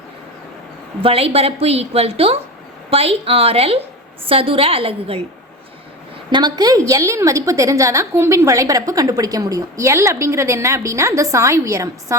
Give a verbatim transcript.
வளைபரப்பு equal to by RL சதுர அலகுகள். நமக்கு எல்லின் மதிப்பு தெரிஞ்சாதான் கூம்பின் வளைபரப்பு கண்டுபிடிக்க முடியும். எல் அப்படிங்கிறது என்ன அப்படின்னா அந்த சாய் உயரம்.